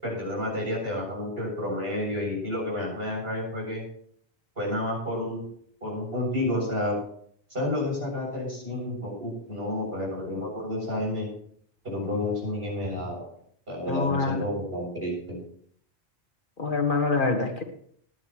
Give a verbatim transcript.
perder la materia te baja mucho el promedio y, y lo que más me da rabia fue que fue nada más por un, por un puntico, o sea, ¿sabes lo que saca tres cinco? Uf, no, pero yo me acuerdo de esa M, pero creo que no sé ni qué me daba, o sea, me la puse como tan triste. Oh, hermano, la verdad es que